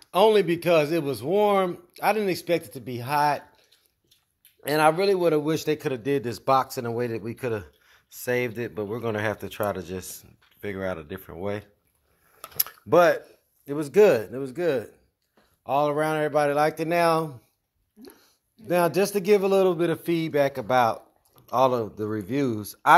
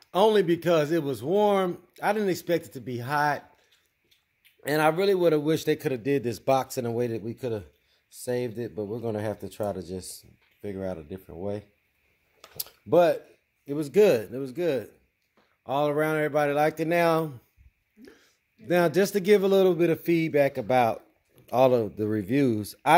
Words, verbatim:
only because it was warm. I didn't expect it to be hot. And I really would have wished they could have did this box in a way that we could have saved it. But we're going to have to try to just figure out a different way. But it was good. It was good. All around, everybody liked it. Now, now just to give a little bit of feedback about all of the reviews. I